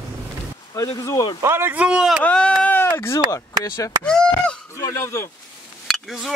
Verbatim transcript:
Hajde gëzuar! Hajde gëzuar! Aaaa, gëzuar! Ku jeshe? Gëzuar lavdo! Gëzuar!